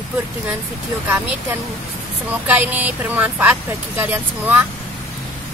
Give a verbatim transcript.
hibur dengan video kami dan semoga ini bermanfaat bagi kalian semua.